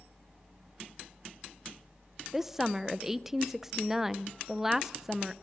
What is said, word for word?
This summer of eighteen sixty-nine, the last summer